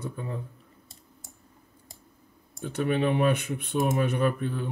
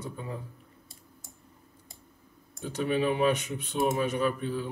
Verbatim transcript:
Eu também não acho a pessoa mais rápida